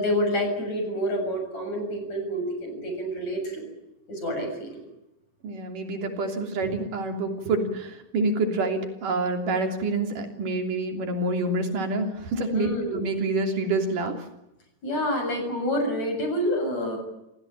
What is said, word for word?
They would like to read more about common people whom they can they can relate to, is what I feel. Yeah, maybe the person who's writing our book would maybe could write our bad experience, uh, maybe maybe in a more humorous manner, so that make Hmm. make readers readers laugh. Yeah, like more relatable. Uh,